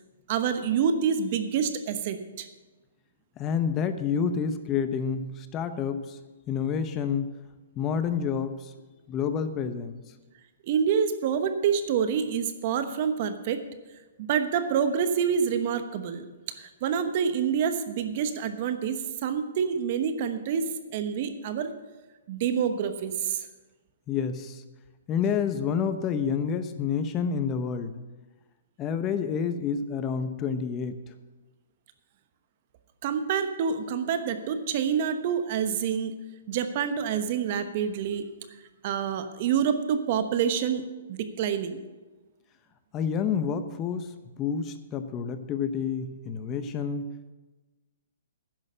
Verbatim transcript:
Our youth is biggest asset. And that youth is creating startups, innovation, modern jobs, global presence. India's poverty story is far from perfect, but the progressive is remarkable. One of the India's biggest advantage, something many countries envy, our demographies. Yes, India is one of the youngest nation in the world. Average age is around twenty-eight. Compare to compare that to China to aging, Japan to aging rapidly, uh, Europe to population declining. A young workforce boosts the productivity, innovation,